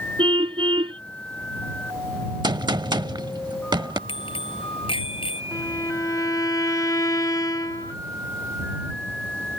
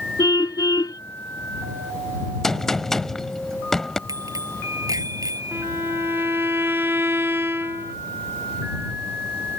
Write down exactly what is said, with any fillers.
(no speech)